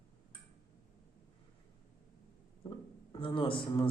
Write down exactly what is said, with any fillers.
Nanossimo